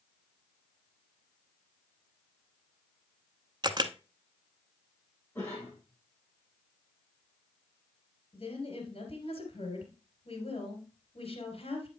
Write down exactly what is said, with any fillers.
Then if nothing has occurred, we will, we shall have